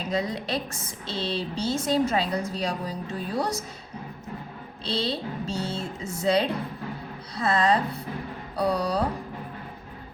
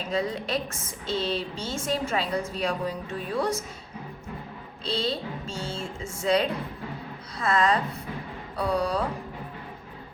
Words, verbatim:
Triangle X A B, same triangles we are going to use. A B Z have a